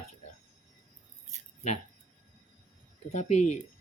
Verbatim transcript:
Nah, tetapi